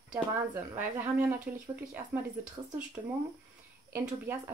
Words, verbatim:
der Wahnsinn, weil wir haben ja natürlich wirklich erstmal diese triste Stimmung in Tobias